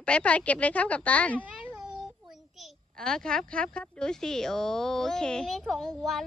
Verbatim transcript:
ไปพาเก็บเลยครับกัปตันเออครับครับครับดูสิโอเคมีสองวัน